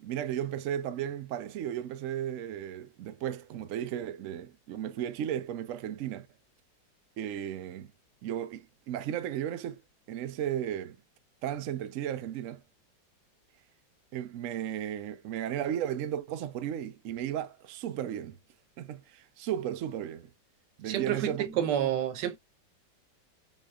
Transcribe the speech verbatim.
Mira que yo empecé también parecido. Yo empecé después, como te dije, de, yo me fui a Chile y después me fui a Argentina. Eh, yo, i- imagínate que yo en ese, en ese trance entre Chile y Argentina, eh, me, me gané la vida vendiendo cosas por eBay y me iba súper bien. Súper, súper bien. Vendía en Siempre esa fuiste época. como, siempre,